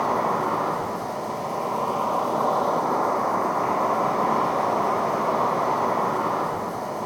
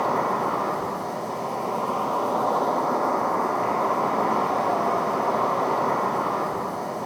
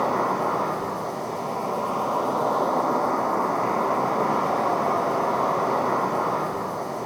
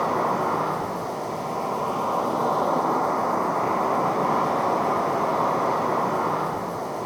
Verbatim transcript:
(no speech)